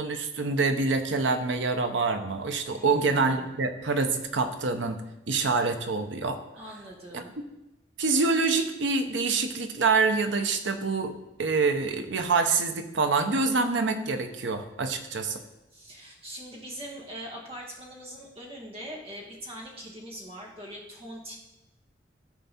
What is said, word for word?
üstünde bir lekelenme, yara var mı? İşte o genellikle parazit kaptığının işareti oluyor. Anladım. Yani fizyolojik bir değişiklikler ya da işte bu e, bir halsizlik falan gözlemlemek gerekiyor açıkçası. Şimdi bizim e, apartmanımızın önünde e, bir tane kedimiz var. Böyle tontik